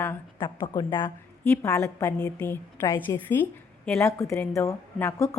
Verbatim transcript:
తప్పకుండా ఈ పాలక్ పన్నీర్ని ట్రై చేసి ఎలా కుదిరిందో నాకు